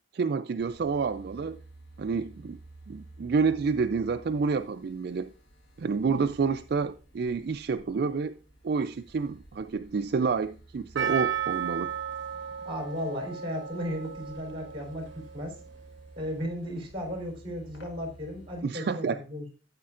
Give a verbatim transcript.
Kim hak ediyorsa o almalı. Hani yönetici dediğin zaten bunu yapabilmeli. Yani burada sonuçta e, iş yapılıyor ve o işi kim hak ettiyse, layık kimse o olmalı. Abi vallahi iş hayatına yöneticiden laf yapmak bitmez. Ee, benim de işler var, yoksa yöneticiden laf yerim. Hadi kaçıyorum abi. Görüşürüz.